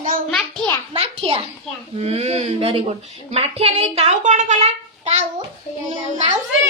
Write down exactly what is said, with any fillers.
ମାଠିଆ ମାଠିଆ ହୁଁ ଭେରି ଗୁଡ ମାଠିଆ ନେଇ କାଉ କଣ କଲା କାଉ ମାଉସୀ